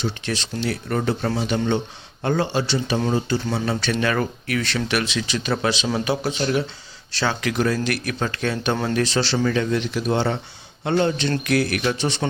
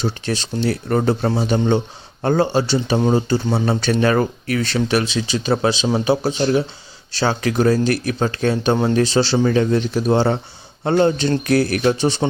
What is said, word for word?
చోటు చేసుకుంది. రోడ్డు ప్రమాదంలో అల్లు అర్జున్ తమ్ముడు దుర్మరణం చెందారు. ఈ విషయం తెలిసి చిత్ర పరిశ్రమ అంతా ఒక్కసారిగా షాక్కి గురైంది. ఇప్పటికే ఎంతోమంది సోషల్ మీడియా వేదిక ద్వారా అల్లు అర్జున్కి ఇక చూసుకున్న